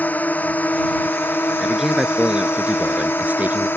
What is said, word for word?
I began by pulling out fifty garland and staking